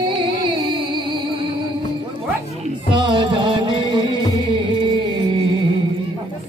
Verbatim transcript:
साजाने